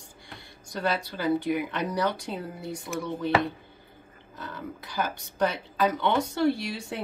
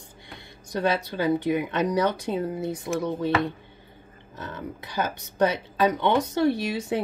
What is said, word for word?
So that's what I'm doing. I'm melting them in these little wee um, cups, but I'm also using